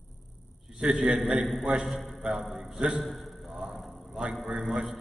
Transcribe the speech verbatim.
She said she had many questions about the existence of God and would like very much to